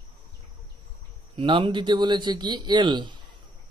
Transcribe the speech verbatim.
নাম দিতে বলেছে কি এল।